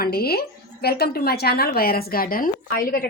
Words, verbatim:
అండి welcome to my channel virus garden. Oil కట్టే